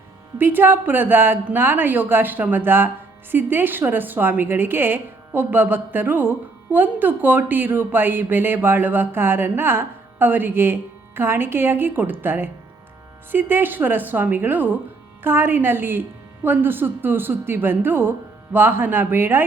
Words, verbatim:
ಬಿಜಾಪುರದ ಜ್ಞಾನ ಯೋಗಾಶ್ರಮದ ಸಿದ್ದೇಶ್ವರ ಸ್ವಾಮಿಗಳಿಗೆ ಒಬ್ಬ ಭಕ್ತರು ಒಂದು ಕೋಟಿ ರೂಪಾಯಿ ಬೆಲೆ ಬಾಳುವ ಕಾರನ್ನು ಅವರಿಗೆ ಕಾಣಿಕೆಯಾಗಿ ಕೊಡುತ್ತಾರೆ. ಸಿದ್ದೇಶ್ವರ ಸ್ವಾಮಿಗಳು ಕಾರಿನಲ್ಲಿ ಒಂದು ಸುತ್ತು ಸುತ್ತಿ ಬಂದು ವಾಹನ ಬೇಡ